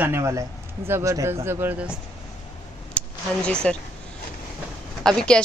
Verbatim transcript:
आने वाला है। जबरदस्त जबरदस्त। हाँ जी सर, अभी कैश